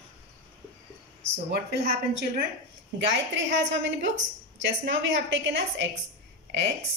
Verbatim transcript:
So what will happen, children? Gayatri has how many books? Just now we have taken as X. X